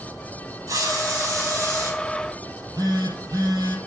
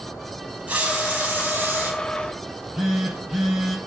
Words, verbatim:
(no speech)